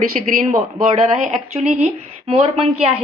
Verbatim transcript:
थोडीशी green border आहे. Actually ही मोरपंखी आहे.